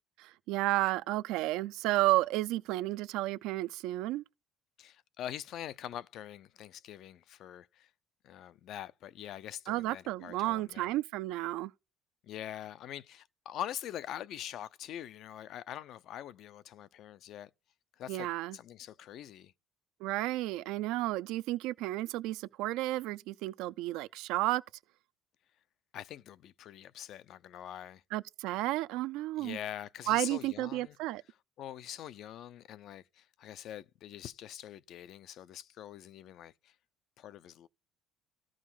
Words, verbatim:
Yeah, okay. So, is he planning to tell your parents soon? Uh, he's planning to come up during Thanksgiving for, um, that, but, yeah, I guess Oh, during that's then he'll a probably tell long them then. time from now. Yeah, I mean, honestly, like, I would be shocked too, you know, like, I I don't know if I would be able to tell my parents yet, 'cause that's, like, Yeah. something so crazy. Right, I know. Do you think your parents will be supportive, or do you think they'll be, like, shocked? I think they'll be pretty upset, not gonna lie. Upset? Oh, no. Yeah, 'cause he's Why do you so think they'll be young. upset? Well, he's so young, and, like like I said, they just just started dating, so this girl isn't even, like, part of his l